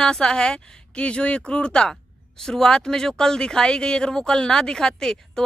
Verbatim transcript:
आशा है कि जो ये क्रूरता शुरुआत में जो कल दिखाई गई, अगर वो कल ना दिखाते तो